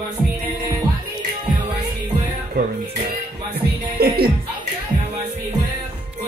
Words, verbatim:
Corin's not.